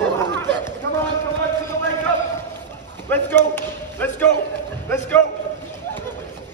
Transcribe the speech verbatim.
Come on, come on, put the leg up. Let's go, let's go, let's go.